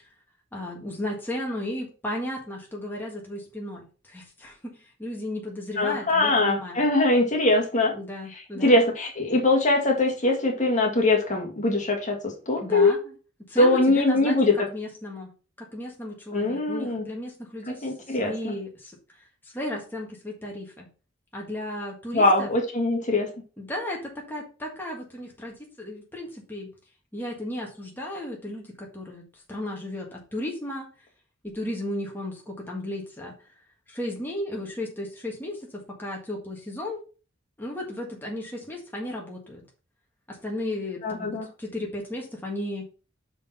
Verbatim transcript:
а, узнать цену, и понятно, что говорят за твоей спиной. То есть люди не подозревают, а мы Ага, понимаем. интересно. Да, да. Интересно. И и получается, то есть если ты на турецком будешь общаться с турками, Да, то цену тебе не не назначат будет как так. местному, как местному человеку. У них М, для местных людей как интересно. свои, с- свои расценки, свои тарифы. А для Вау, туристов, очень интересно. да, это такая, такая вот у них традиция. И, в принципе, я это не осуждаю. Это люди, которые... Страна живет от туризма, и туризм у них, вон сколько там длится, шесть дней, э, шесть, то есть шесть месяцев, пока теплый сезон. Ну вот в этот, они шесть месяцев, они работают. Остальные там Да-да-да. вот четыре-пять месяцев они